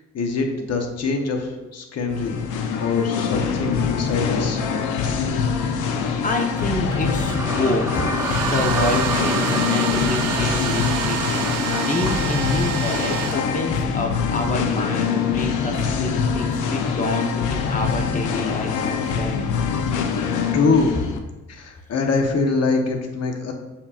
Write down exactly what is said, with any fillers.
Is it the change of scenery or something inside us? I think it's both. The voice is definitely changing. Being in new knowledge opens up our mind, make us think things we don't in our daily life often. True, and I feel like it makes a